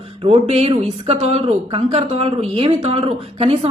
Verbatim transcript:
road వేయరు, ఇసుక తోలరు, కంకర తోలరు, ఏమి తోలరు, కనీసం